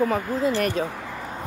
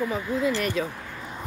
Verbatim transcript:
como acuden ellos.